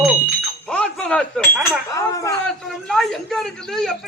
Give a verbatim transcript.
பாசனாஸ்திரம். பாசனாஸ்திரம்னா எங்க இருக்குது?